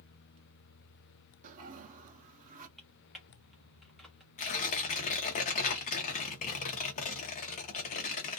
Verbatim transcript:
(no speech)